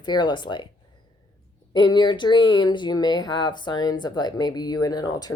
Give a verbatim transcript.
fearlessly. In your dreams, you may have signs of like maybe you in an alternate